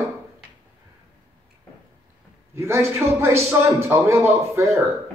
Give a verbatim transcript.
You guys killed my son. Tell me about fair.